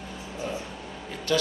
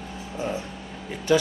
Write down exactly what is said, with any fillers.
uh, it just